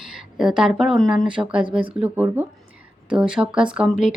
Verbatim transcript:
তো তারপর অন্যান্য সব কাজবাজগুলো করব। তো সব কাজ কমপ্লিট